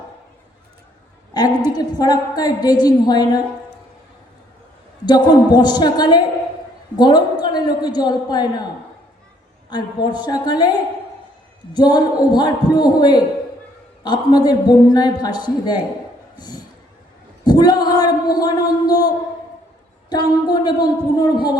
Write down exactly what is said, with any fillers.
একদিকে ফরাক্কায় ড্রেজিং হয় না, যখন বর্ষাকালে গরমকালে লোকে জল পায় না, আর বর্ষাকালে জল ওভারফ্লো হয়ে আপনাদের বন্যায় ভাসিয়ে দেয়। ফুলাহার, মহানন্দ, টাঙ্গন এবং পুনর্ভবা